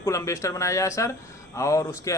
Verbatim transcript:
coulomb बेस्टर बनाया जाए sir, और उसके